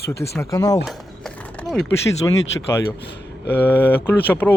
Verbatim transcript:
Підписуйтесь на канал. Ну і пишіть, дзвоніть, чекаю. Е, колюча проволока.